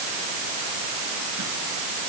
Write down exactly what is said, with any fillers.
(no speech)